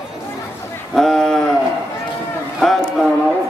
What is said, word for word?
uh, at uh,